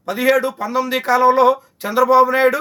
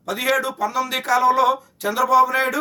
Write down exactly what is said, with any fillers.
పదిహేడు పంతొమ్మిది కాలంలో చంద్రబాబు నాయుడు